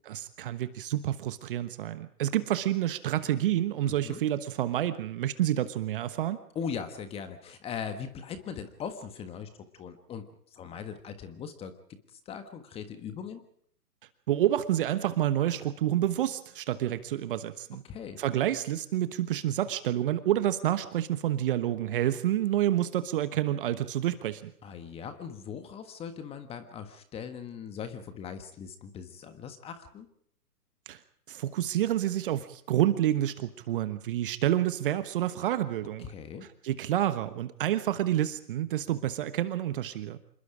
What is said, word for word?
Das kann wirklich super frustrierend sein. Es gibt verschiedene Strategien, um solche Mhm. Fehler zu vermeiden. Möchten Sie dazu mehr erfahren? Oh ja, sehr gerne. Äh, wie bleibt man denn offen für neue Strukturen und vermeidet alte Muster? Gibt es da konkrete Übungen? Beobachten Sie einfach mal neue Strukturen bewusst, statt direkt zu übersetzen. Okay. Vergleichslisten mit typischen Satzstellungen oder das Nachsprechen von Dialogen helfen, neue Muster zu erkennen und alte zu durchbrechen. Ah ja, und worauf sollte man beim Erstellen solcher Vergleichslisten besonders achten? Fokussieren Sie sich auf grundlegende Strukturen wie die Stellung des Verbs oder Fragebildung. Okay. Je klarer und einfacher die Listen, desto besser erkennt man Unterschiede.